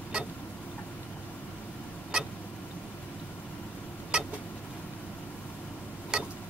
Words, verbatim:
(no speech)